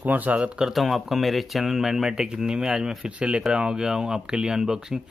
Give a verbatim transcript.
कुमार स्वागत करता हूं आपका मेरे चैनल मैथमेटिक्स हिंदी में। आज मैं फिर से लेकर आ गया हूं आपके लिए अनबॉक्सिंग